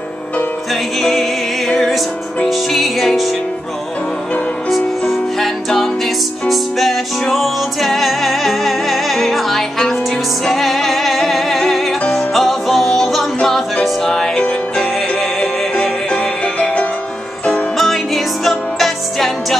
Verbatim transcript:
With the years, appreciation grows, and on this special day, I have to say, of all the mothers I could name, mine is the best and